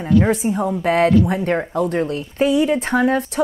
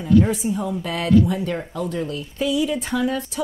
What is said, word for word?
in a nursing home bed when they're elderly. They eat a ton of tofu.